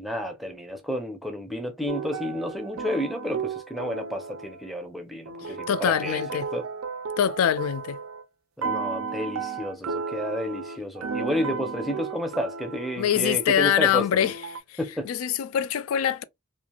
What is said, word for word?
nada, terminas con, con un vino tinto, así, no soy mucho de vino, pero pues es que una buena pasta tiene que llevar un buen vino, porque si no, ¿para qué, Totalmente, cierto? totalmente. No, delicioso, eso queda delicioso. Y bueno, ¿y de postrecitos cómo estás? ¿Qué te, Me qué, qué hiciste te gusta dar de postre? hambre. Yo soy súper chocolate.